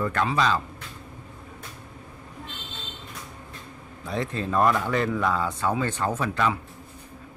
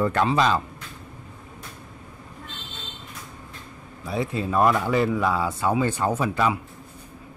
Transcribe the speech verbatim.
rồi cắm vào. Đấy thì nó đã lên là sáu mươi sáu phần trăm.